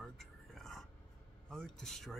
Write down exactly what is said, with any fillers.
larger, yeah. I like the stripe.